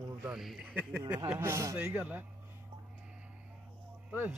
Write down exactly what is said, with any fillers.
ਵਧਾਣੀ ਸਹੀ ਗੱਲ ਹੈ।